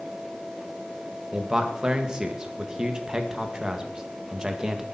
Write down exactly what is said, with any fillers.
They bought flaring suits with huge peg-top trousers and gigantic